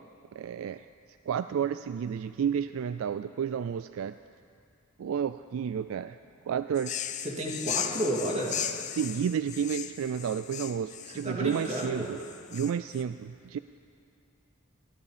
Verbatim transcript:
é, quatro horas seguidas de química experimental depois do almoço, cara. Pô, é horrível, cara. Quatro horas. Você tem quatro horas seguidas de química experimental depois do almoço. Tipo, tá de uma às cinco. De uma às cinco.